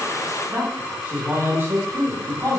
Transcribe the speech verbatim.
That is why I'm so clear, because